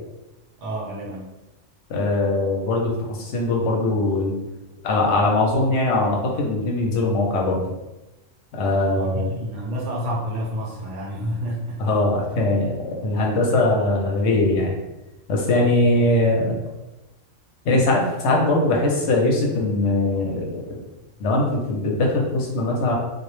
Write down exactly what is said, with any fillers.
اه غالبا. آه برضه التخصصين دول برضه، آه على ما اظن يعني، على ما اعتقد الاثنين بينزلوا مواقع برضه. اه الهندسة أصعب كلية في مصر يعني. اه الهندسه غير يعني. بس يعني، يعني ساعات ساعات برضه بحس يا يوسف ان لو انا في في- داخل قسم مثلا